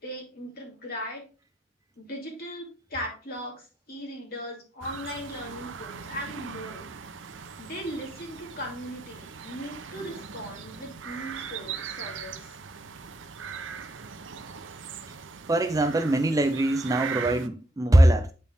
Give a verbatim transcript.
They integrate digital catalogs, e-readers, online learning tools, and more. They listen to community, need to respond with new so- service. For example, many libraries now provide mobile apps